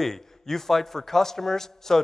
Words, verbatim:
You fight for customers, so